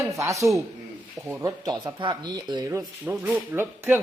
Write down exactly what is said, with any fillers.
รื่องฝาสูบโอ้โหรถจอดสภาพนี้เอ่ยรถรถรถรถเครื่อง